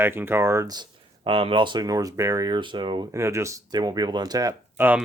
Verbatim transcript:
backing cards. Um, it also ignores barriers, so and it'll just they won't be able to untap. Um,